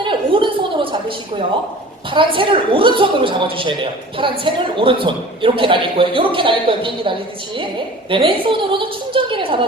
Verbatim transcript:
오른손으로 잡으시고요. 파란 새를 오른손으로 잡아주셔야 돼요. 파란 새를 오른손. 이렇게 네. 날릴 거예요. 이렇게 날릴 거예요. 비행기 날리듯이. 네. 네. 왼손으로는 충전기를 잡아